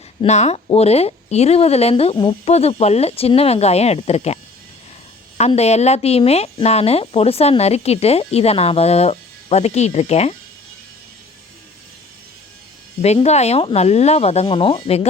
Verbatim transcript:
நான் ஒரு இருபதுலேருந்து முப்பது பல் சின்ன வெங்காயம் எடுத்திருக்கேன். அந்த எல்லாத்தையுமே நான் பொடுசாக நறுக்கிட்டு இதை நான் வ வதக்கிட்டு இருக்கேன். வெங்காயம் நல்லா வதங்கணும். வெங்காயம்